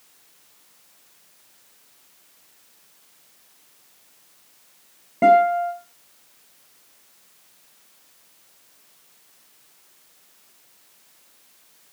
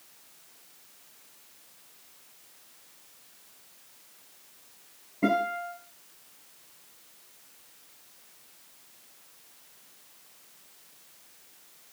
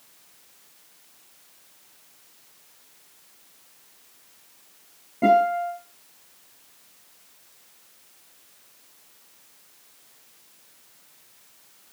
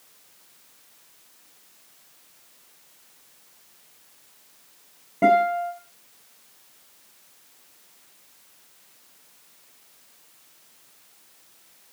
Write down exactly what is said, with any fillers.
(no speech)